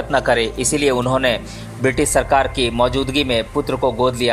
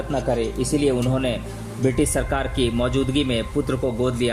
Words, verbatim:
न करे, इसीलिए उन्होंने ब्रिटिश सरकार की मौजूदगी में पुत्र को गोद लिया।